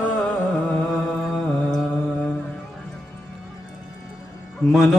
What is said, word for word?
मन